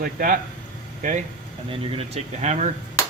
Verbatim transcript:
like that, okay? And then you're gonna take the hammer